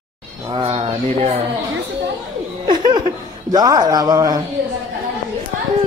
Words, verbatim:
Wah, ini dia. Jahat lah Abang.